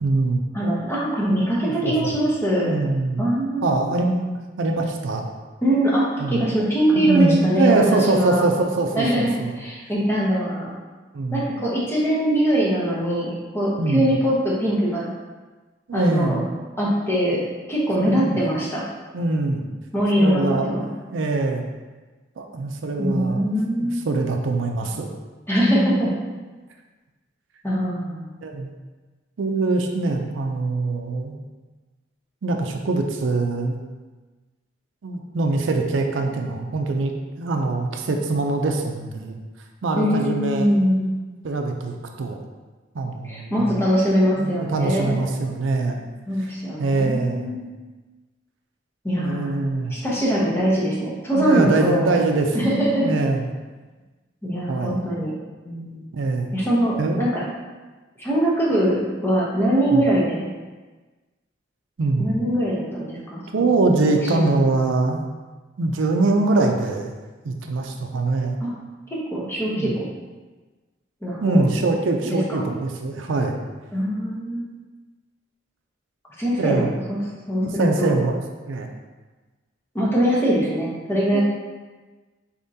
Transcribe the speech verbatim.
うん。あの、あ、でも見かけた気がします。あうん。あ、あり、ありました。うん、あった気がします。ピンク色うん。でしたね、ええ、そうそうそうそう私は。そうそうそうそうそう。見たのは。うん。なんかこう、一面緑なのに、こう、急にうん。ポッとピンクが、あの、ええ、あって、結構目立ってました。うん。そ森の中でれは、も。ええ、あそれうーは、ん。それだと思います。ああ、ええ、そういうね、あのなんか植物の見せる景観っていうのは本当に、あの、季節ものですので、まあ、あうーらかじめん。調べていくと、あの、もっと楽しめますよ楽しめね。ますよね。そうですよえね。いやー、ー、え下調べ大事ですね。登ー、いや、山大事、大と、事です。えいやー、ー、はい。本当に。うん、ええ、その、ー、え、なんか、山岳部は何人ぐらいで、うん。何人ぐらいだったんですか、その、当時いたの牧師さん。はじゅうにんぐらいで行きましたかね。あ、結構小うん、規模なうん、方小規、小規ですか？模です。はい。うーん。先生も、えそう、そうえ、すると、先生も、ええ、まとめやすいですね。それぐらい